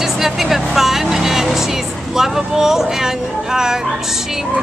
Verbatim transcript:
Just nothing but fun, and she's lovable, and uh, she would